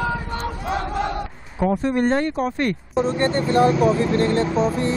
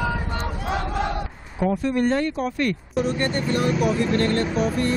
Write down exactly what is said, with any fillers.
Coffee मिल जाएगी? Coffee रुके थे फिलहाल कॉफ़ी पीने के लिए। कॉफ़ी